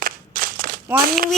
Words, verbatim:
one v